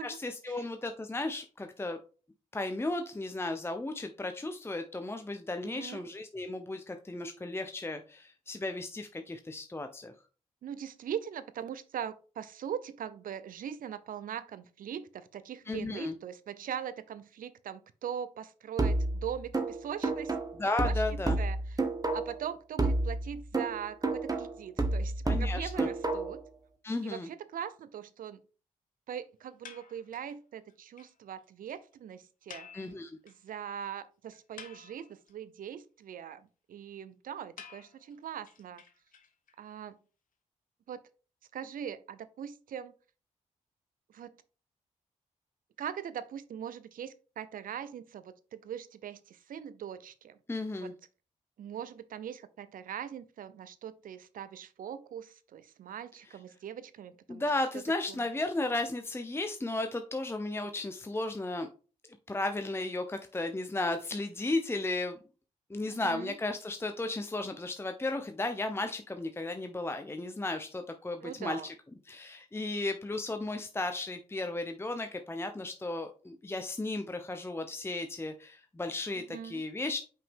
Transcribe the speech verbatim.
кажется, если он вот это, знаешь, как-то поймет, не знаю, заучит, прочувствует, то, может быть, в дальнейшем в Мгм. жизни ему будет как-то немножко легче себя вести в каких-то ситуациях. Ну, действительно, потому что, по сути, как бы жизнь, она полна конфликтов, таких или иных. Мгм. То есть сначала это конфликт, там, кто построит домик в песочность Да-да-да. песочнице, а потом кто будет платить за какой-то кредит. То есть проблемы Конечно. растут. И вообще Мгм. это классно, то, что пэ как бы у него появляется это чувство ответственности Мгм. за за свою жизнь, за свои действия. И да, это, конечно, очень классно. А, вот скажи, а допустим, вот как это, допустим, может быть, есть какая-то разница? Вот ты говоришь, у тебя есть и сын, и дочки. Мгм. Вот, может быть, там есть какая-то разница, на что ты ставишь фокус, то есть с мальчиком и с девочками, потому что Да, ты знаешь, всё-таки наверное, разница есть, но это тоже мне очень сложно правильно ее как-то, не знаю, отследить или, не знаю, мне Мгм. кажется, что это очень сложно, потому что, во-первых, да, я мальчиком никогда не была. Я не знаю, что такое Ну быть да. мальчиком. И плюс он мой старший первый ребенок, и понятно, что, м, я с ним прохожу вот все эти большие Мгм. такие вещи.